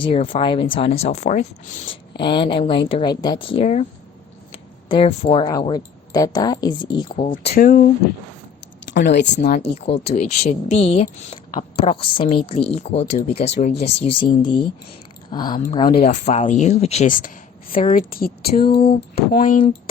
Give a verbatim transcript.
zero five, and so on and so forth. And I'm going to write that here. Therefore, our theta is equal to, oh no, it's not equal to, it should be approximately equal to, because we're just using the um, rounded off value, which is thirty-two point